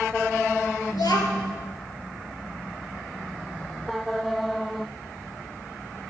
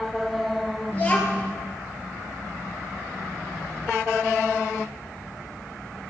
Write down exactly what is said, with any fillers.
Yeah.